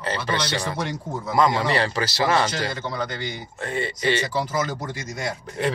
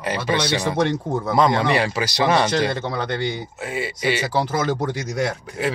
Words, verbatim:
È ma tu l'hai visto pure in curva. Mamma mia, no? È impressionante. Quando come la devi, e, se, e, se controlli pure ti diverti.